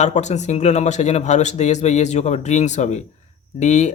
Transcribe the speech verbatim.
আর percent singular number, সেই জন্য ভার্বের সাথে এস বা ইএস যোগ হবে, ড্রিঙ্কস হবে, ডি